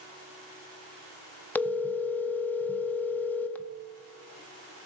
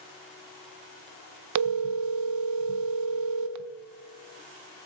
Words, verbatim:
(no speech)